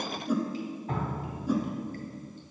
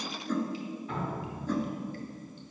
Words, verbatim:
(no speech)